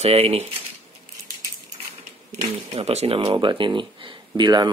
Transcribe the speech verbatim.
saya ini. Ini apa sih nama obatnya ini? Bilano